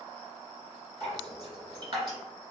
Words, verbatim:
(no speech)